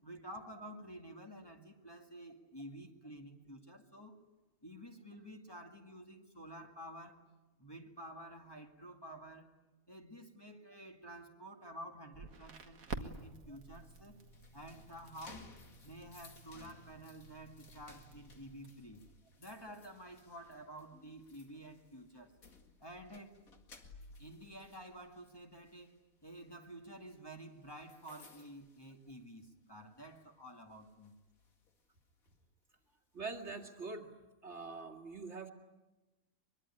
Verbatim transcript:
We talk about renewable energy plus a EV cleaning future. So EVs will be charging using solar power, wind power, hydro power. Eh, this make a transport about one hundred percent clean in futures, eh, and the house may have solar panels that charge in E V free. That are the my thought about the E V and futures. And eh, in the end, I want to say that eh, eh, the future is very bright for E- eh, E Vs car. That's all about me. Well, that's good. Um, you have